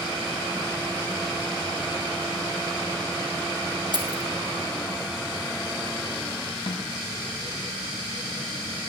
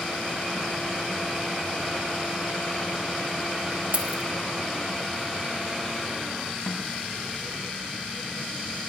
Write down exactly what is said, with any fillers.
(no speech)